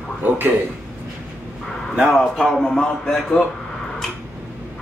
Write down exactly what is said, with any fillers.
Okay, now I'll power my mount back up